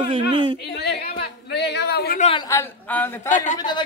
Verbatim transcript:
Sin mí. Y no llegaba, no llegaba uno al, al, a donde estaba yo.